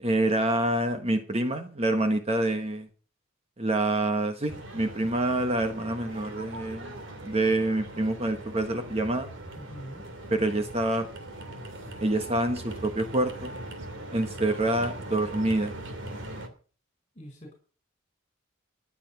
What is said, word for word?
Era mi prima, la hermanita de la sí, mi prima, la hermana menor de de mi primo con el que fue a hacer la pijamada, pero ella estaba ella estaba en su propio cuarto, encerrada, dormida. ¿Y usted